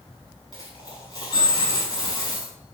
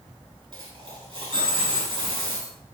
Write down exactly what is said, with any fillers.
(no speech)